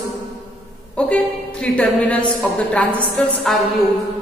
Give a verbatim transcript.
Okay, three terminals of the transistors are used